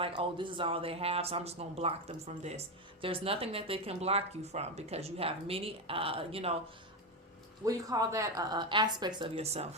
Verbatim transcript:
like, oh, this is all they have, so I'm just going to block them from this. There's nothing that they can block you from, because you have many, uh, you know, what do you call that, uh, aspects of yourself.